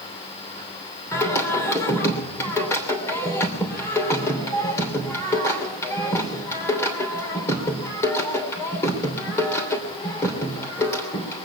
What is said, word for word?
(no speech)